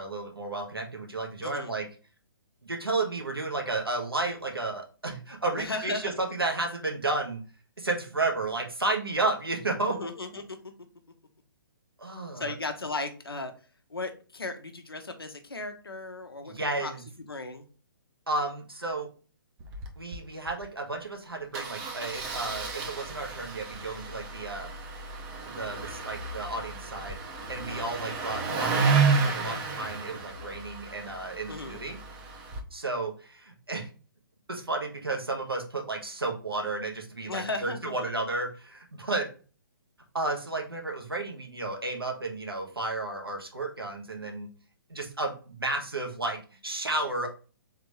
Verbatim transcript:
a little bit more well connected. Would you like to join? I'm like, you're telling me we're doing like a, a live, like a a recreation of something that hasn't been done since forever. Like, sign me up, you know? So you got to like, uh, what character did you dress up as a character, or what kind of props did you bring? Um, so we we had like a bunch of us had to bring like a, uh, if it wasn't our turn yet, we'd go into like the uh the this, like the audience side, and we all like brought a lot of time. It was like raining in uh in the mm-hmm. movie, so. It was funny because some of us put like soap water in it just to be like turns to one another, but uh so like whenever it was raining, we you know aim up and you know fire our, our squirt guns, and then just a massive like shower